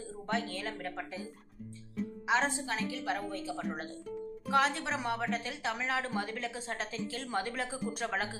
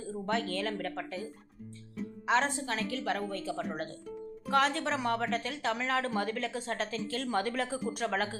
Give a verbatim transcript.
ரூபாய் ஏலம் விடப்பட்டு அரசு கணக்கில் வரவு வைக்கப்பட்டுள்ளது. காஞ்சிபுரம் மாவட்டத்தில் தமிழ்நாடு மதுவிலக்கு சட்டத்தின் கீழ் மதுவிலக்கு குற்ற வழக்கு